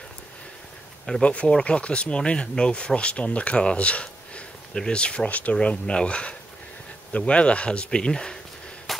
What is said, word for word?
At about four o'clock this morning, no frost on the cars. There is frost around now. The weather has been